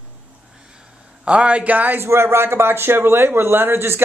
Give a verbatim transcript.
All right, guys, we're at Rockabox Chevrolet, where Leonard just got